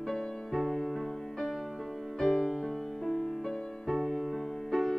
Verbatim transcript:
(no speech)